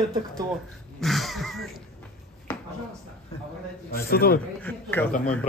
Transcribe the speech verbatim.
Это кто? Пожалуйста. Это мой брат.